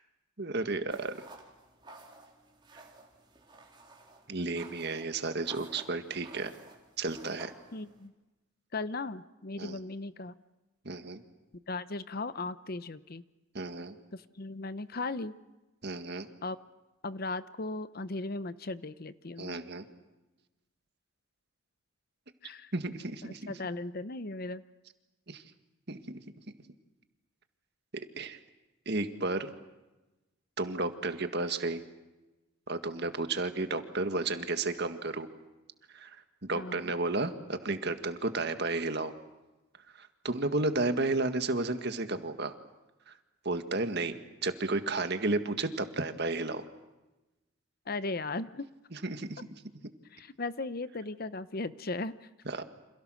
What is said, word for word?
अरे यार, लेम ही है ये सारे जोक्स, पर ठीक है, चलता है। हम्म। कल ना मेरी हम्म। मम्मी ने कहा हम्म। गाजर खाओ आंख तेज होगी। हम्म। तो फिर मैंने खा ली। हम्म। अब अब रात को अंधेरे में मच्छर देख लेती हूँ। हम्म। अच्छा टैलेंट है ना ये मेरा। ए- एक बार तुम डॉक्टर के पास गई और तुमने पूछा कि डॉक्टर वजन कैसे कम करूं। डॉक्टर हाँ। ने बोला अपनी गर्दन को दाएं बाएं हिलाओ। तुमने बोला दाएं बाएं हिलाने से वजन कैसे कम होगा। बोलता है नहीं, जब भी कोई खाने के लिए पूछे तब दाएं बाएं हिलाओ। अरे यार। वैसे ये तरीका काफी अच्छा है। हाँ,